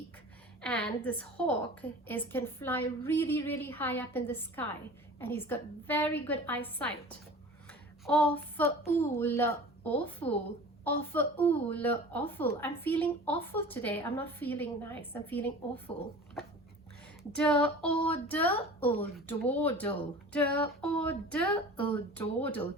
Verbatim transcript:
And this hawk is can fly really, really high up in the sky, and he's got very good eyesight. Awful, awful, awful, awful. I'm feeling awful today. I'm not feeling nice. I'm feeling awful. De or de or dawdle, de or de or dawdle.